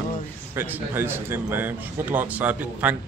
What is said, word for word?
bits and pieces in there. Would like to say a big thank